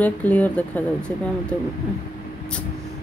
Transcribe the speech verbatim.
clear देखा जाउछे बे मते